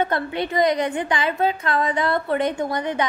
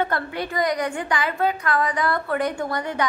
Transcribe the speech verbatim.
Complete হয়ে গেছে। তারপর খাওয়া দাওয়া করে তোমাদের